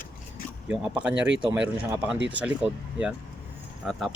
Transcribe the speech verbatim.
Yung apakan niya rito, mayroon siyang apakan dito sa likod. Yan. At tapos